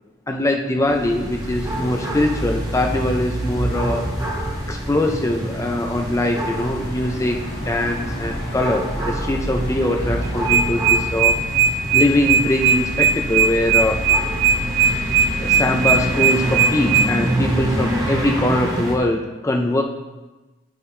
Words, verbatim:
Unlike Diwali, which is more spiritual, Carnival is more uh, explosive uh, on life, you know, music, dance, and color. The streets of Rio transform into this uh, living, breathing spectacle where uh, samba schools compete and people from every corner of the world converge